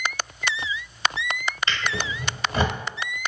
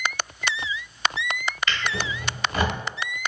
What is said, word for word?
(no speech)